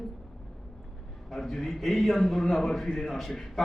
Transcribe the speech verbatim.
আর যদি এই আন্দোলন আবার ফিরে না আসে